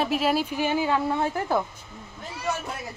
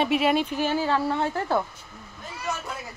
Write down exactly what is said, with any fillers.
বিরিয়ানি ফিরিয়ানি রান্না হয় তাই তো?